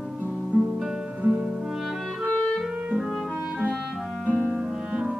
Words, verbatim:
(no speech)